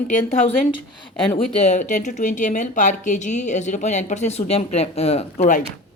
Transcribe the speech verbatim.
ten thousand and with uh, ten to twenty milliliters per kg, uh, zero point nine percent sodium uh, chloride.